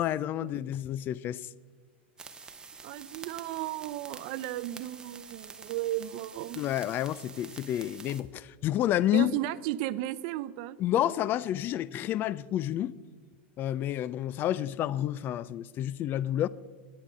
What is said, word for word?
Ouais, vraiment des dessins sur les fesses. Oh non, oh la douce, vraiment. Ouais, vraiment, c'était, c'était... Mais bon, du coup, on a mis... Et au final, tu t'es blessé ou pas? Non, ça va, juste j'avais très mal du coup au genou. Euh, mais euh, bon, ça va, je me suis pas... Re... Enfin, c'était juste une, la douleur.